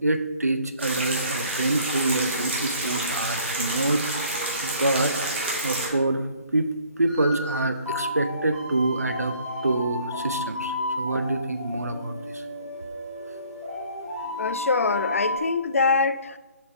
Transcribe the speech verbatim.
It teaches adults how painful legal systems are not, but uh, for pe- peoples are expected to adapt to systems. So, what do you think more about this? Uh, sure. I think that